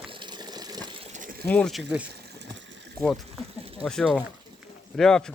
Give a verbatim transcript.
Мурчик десь. Кот. Ось його. Рябчик.